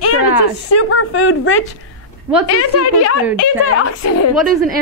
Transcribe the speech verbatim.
and Trash. It's a superfood rich What's a superfood, antioxidant. What is an